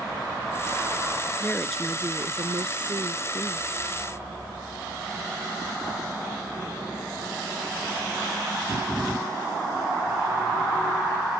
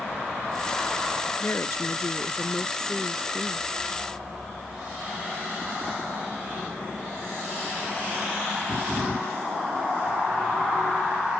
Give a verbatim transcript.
Marriage, my dear, is a most serious thing.